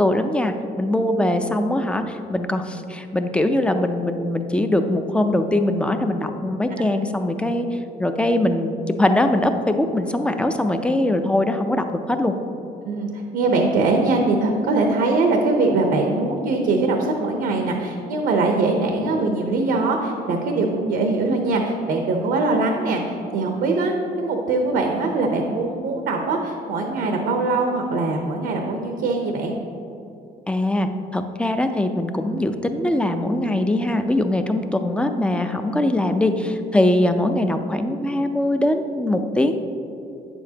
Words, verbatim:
Ừ, lắm nha, mình mua về xong á hả, mình còn mình, kiểu như là, mình mình mình chỉ được một hôm đầu tiên mình mở ra mình đọc mấy trang xong rồi cái rồi cái mình chụp hình á, mình up Facebook mình sống ảo xong rồi cái rồi thôi đó, hông có đọc được hết luôn. Ừm, nghe bạn kể nha thì th có thể thấy á là cái việc là bạn muốn duy trì cái đọc sách mỗi ngày nè, nhưng mà lại dễ nản á vì nhiều lý do á, là cái điều cũng dễ hiểu thôi nha, bạn đừng có quá lo lắng nè. Thì hổng biết á, cái mục tiêu của bạn á là bạn muốn muốn đọc á, mỗi ngày đọc bao lâu hoặc là mỗi ngày đọc bao nhiêu trang vậy bạn? À, thật ra đó thì mình cũng dự tính á là mỗi ngày đi ha, ví dụ ngày trong tuần á mà hổng có đi làm đi, thì, à, mỗi ngày đọc khoảng ba mươi đến một tiếng.